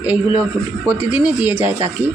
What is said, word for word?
এইগুলো প্রতিদিনই দিয়ে যায় কাকি।